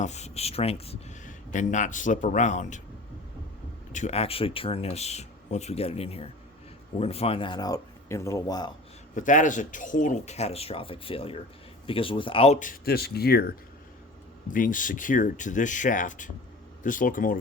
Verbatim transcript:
enough strength and not slip around to actually turn this once we get it in here. We're going to find that out in a little while. But that is a total catastrophic failure, because without this gear being secured to this shaft, this locomotive